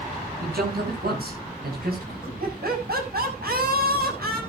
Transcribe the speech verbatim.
You jumped on it once, and you kissed me.